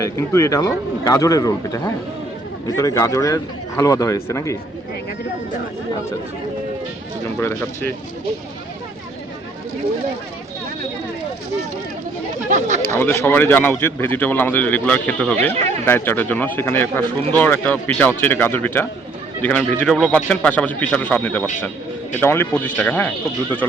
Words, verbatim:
কিন্তু এটা হলো গাজরের রোল পিঠা। হ্যাঁ, ভিতরে গাজরের হালুয়া দেওয়া হয়েছে নাকি? আচ্ছা আচ্ছা, চিকন করে দেখাচ্ছি। আমাদের সবারই জানা উচিত ভেজিটেবল আমাদের রেগুলার খেতে হবে ডায়েট চার্টের জন্য। সেখানে একটা সুন্দর একটা পিঠা হচ্ছে, এটা গাজর পিঠা, যেখানে ভেজিটেবলও পাচ্ছেন, পাশাপাশি পিঠাটা স্বাদ নিতে পারছেন। এটা অনলি পঁচিশ টাকা। হ্যাঁ, খুব দ্রুত চলে